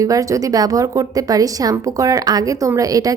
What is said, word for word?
দুইবার যদি ব্যবহার করতে পারি, শ্যাম্পু করার আগে তোমরা এটা